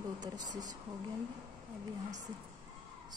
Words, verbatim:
दो तरफ से हो गया ये। अब यहाँ से